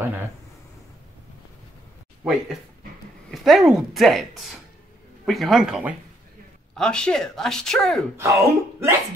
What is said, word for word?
I know. Wait, if if they're all dead, we can go home, can't we? Oh shit, that's true! Home? Let's